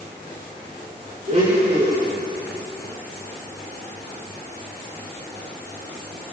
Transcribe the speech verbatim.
(no speech)